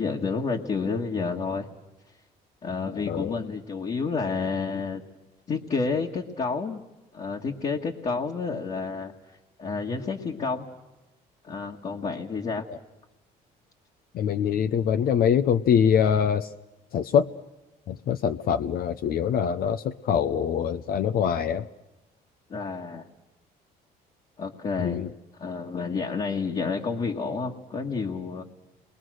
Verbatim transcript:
Giận từ lúc ra trường đến bây giờ thôi. À, việc của mình thì chủ yếu là thiết kế kết cấu, à, thiết kế kết cấu với lại là à, giám sát thi công. À, còn bạn thì sao? Thì mình thì đi tư vấn cho mấy cái công ty ờ, sản xuất sản xuất sản phẩm, ờ, chủ yếu là nó xuất khẩu ra nước ngoài á. Là ok. Ừ. À, mà dạo này dạo này công việc ổn không? Có nhiều